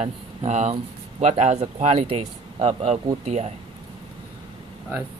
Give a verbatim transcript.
Um, what are the qualities of a good D I? I